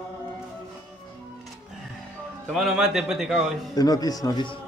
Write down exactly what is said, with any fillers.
Tomando mate, después te cago. Eh. No quis, no quis.